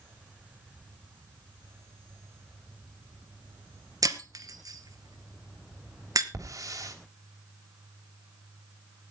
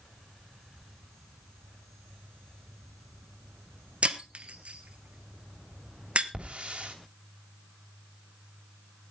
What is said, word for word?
(no speech)